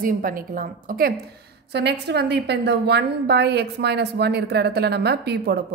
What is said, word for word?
Assume பண்ணிக்கலாம். Okay, so next வந்து இப்போ இந்த one by X minus one இருக்கிற இடத்துல நம்ம பி போட போகிறோம்.